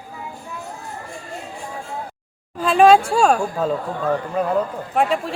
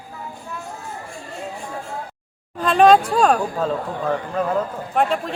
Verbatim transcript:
ভালো আছো? খুব ভালো, খুব ভালো। তোমরা ভালো তো? কয়টা